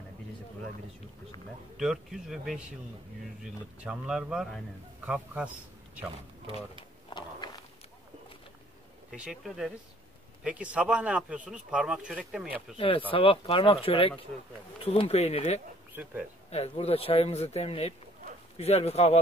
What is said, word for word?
Yani birisi burada, birisi yurt dışında. dört yüz ve beş yüz yıllık çamlar var. Aynen. Kafkas çamı. Doğru. Teşekkür ederiz. Peki sabah ne yapıyorsunuz? Parmak çörekte mi yapıyorsunuz? Evet, sabah, sabah parmak sabah, çörek, parmak çörek tulum peyniri. Süper. Evet, burada çayımızı demleyip güzel bir kahvaltı